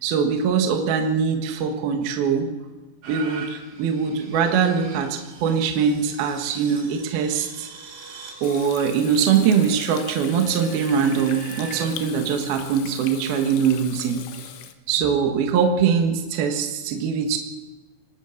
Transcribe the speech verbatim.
So because of that need for control, we would we would rather look at punishments as you know a test, or you know something with structure, not something random, not something that just happens for literally no reason. So we call pain tests to give it